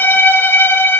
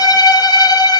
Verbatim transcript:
(no speech)